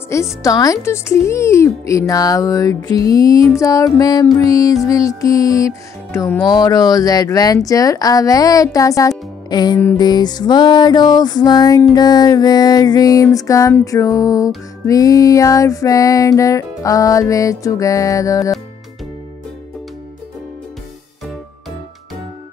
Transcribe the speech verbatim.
It's time to sleep. In our dreams, our memories will keep. Tomorrow's adventure awaits us. In this world of wonder where dreams come true, we are friends, always together.